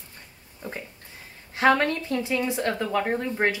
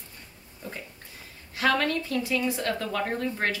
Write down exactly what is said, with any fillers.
Okay. How many paintings of the Waterloo Bridge